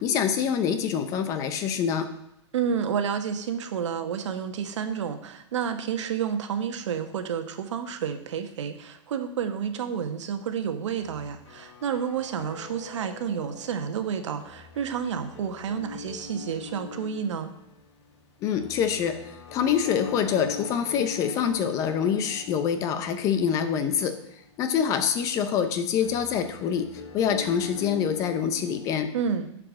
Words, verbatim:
你想先用哪几种方法来试试呢？嗯，我了解清楚了，我想用第三种。那平时用淘米水或者厨房水培肥，会不会容易招蚊子或者有味道呀？那如果想让蔬菜更有自然的味道，日常养护还有哪些细节需要注意呢？嗯，确实，淘米水或者厨房废水放久了容易是有味道，还可以引来蚊子。那最好稀释后直接浇在土里，不要长时间留在容器里边。嗯。